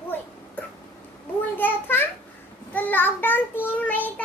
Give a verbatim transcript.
भूल भूल गया था। तो लॉकडाउन तीन मई तक